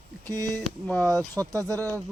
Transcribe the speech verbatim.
की स्वतः जर